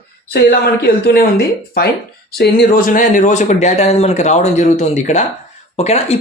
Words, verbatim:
So ఇలా మనకి వెళ్తూనే ఉంది. ఫైన్. సో ఎన్ని రోజు ఉన్నాయో అన్ని రోజు ఒక డేటా అనేది మనకి రావడం జరుగుతుంది ఇక్కడ. ఓకేనా.